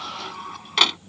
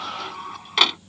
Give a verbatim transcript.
(no speech)